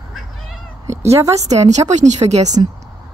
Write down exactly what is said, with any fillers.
Ja, was denn? Ich hab euch nicht vergessen.